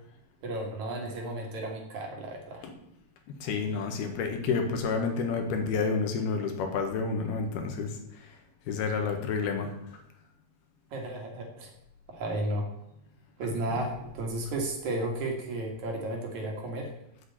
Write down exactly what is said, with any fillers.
Pero no, en ese momento era muy caro, la verdad. Sí, no, siempre, y que pues obviamente no dependía de uno, sino de los papás de uno, ¿no? Entonces, ese era el otro dilema. Ay, no. Pues nada, entonces pues te dejo que, que, que ahorita me toque ir a comer.